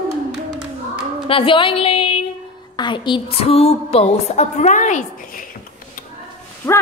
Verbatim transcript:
Là Diệu Anh Linh. I eat two bowls of rice.